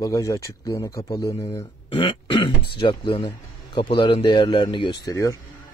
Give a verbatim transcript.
bagaj açıklığını, kapalılığını, sıcaklığını, kapıların değerlerini gösteriyor.